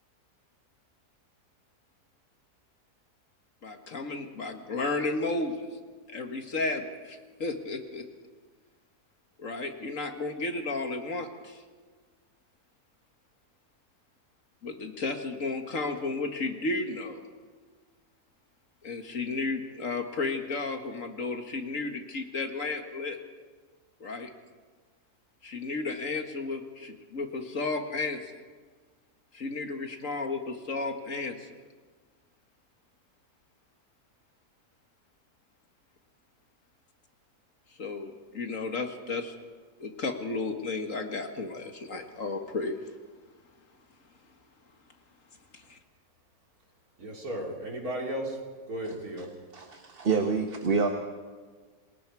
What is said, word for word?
By coming, by learning Moses every Sabbath. Right? You're not going to get it all at once. But the test is going to come from what you do know. And she knew, uh, praise God for my daughter, she knew to keep that lamp lit, right? She knew to answer with, with a soft answer. She knew to respond with a soft answer. So, you know, that's, that's a couple of little things I got from last night. All praise. Yes, sir. Anybody else? Go ahead, Theo. Yeah, we we are.